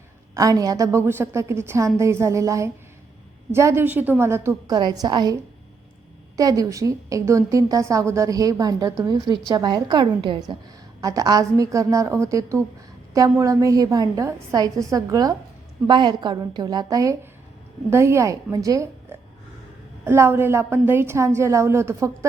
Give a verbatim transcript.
आणि आता बघू शकता किती छान दही झालेलं आहे। ज्या दिवशी तुम्हाला तूप करायचं आहे त्या दिवशी एक दोन तीन तास अगोदर हे भांडं तुम्ही फ्रीजच्या बाहेर काढून ठेवायचं। आता आज मी करणार होते तूप, त्यामुळे मी हे भांडं साईचं सगळं बाहेर काढून ठेवलं। आता हे दही आहे म्हणजे लावलेलं आपण दही छान जे लावलं होतं, फक्त